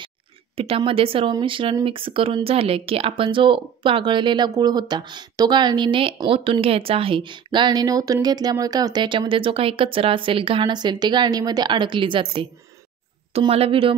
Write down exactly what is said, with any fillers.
पिठामध्ये सर्व मिश्रण मिक्स करून झाले की आपण जो पागळलेला गूळ होता तो गाळणीने ओतून घ्यायचा आहे। गाळणीने ओतून घेतल्यामुळे काय होतं, याच्यामध्ये जो काही कचरा असेल, घाण असेल, ते गाळणीमध्ये अडकली जाते। तुम्हाला व्हिडिओ